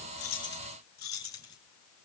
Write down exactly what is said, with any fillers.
(no speech)